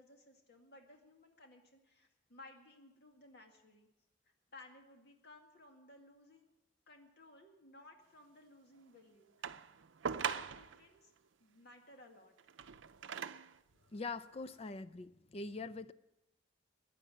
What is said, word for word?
the system, but the human connection might be improved naturally. Panic would be come from the losing control, not from the losing value. Difference matter a lot. Yeah, of course, I agree. A year with